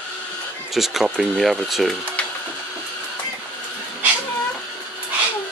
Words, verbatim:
just copying the other two.